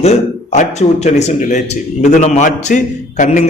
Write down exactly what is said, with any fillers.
ஆட்சி உச்ச நிசன் ரிலேட்டிவ் மிதுனம் ஆட்சி கன்னிங்க